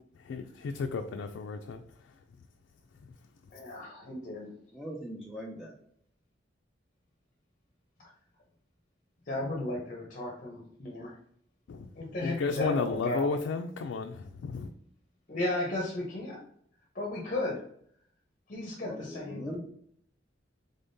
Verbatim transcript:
He he took up enough of our time. Yeah, he did. I was enjoying that. Yeah, I would like to talk to him more. You guys want to level with him? Come on. Yeah, I guess we can't. But we could. He's got the same.